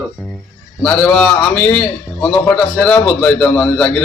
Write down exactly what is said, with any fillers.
না রে বা আমি অন্য কটা সেরা বদলাইতাম জানি